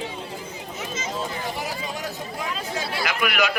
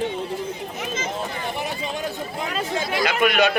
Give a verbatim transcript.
এখন লটারি